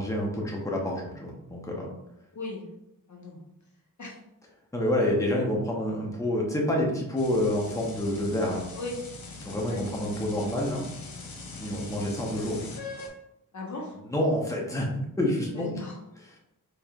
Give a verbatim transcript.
manger un pot de chocolat par jour, tu vois? Donc heu, Oui. Ah non. non mais voilà, il y a des gens, ils vont prendre un un pot, heu, tu sais pas les petits pots, heu, en forme de de verre là. Oui. Vraiment, ils vont prendre un pot normal là, ils vont manger ça en deux jours. Ah bon? Non en fait, juste Mais non. non.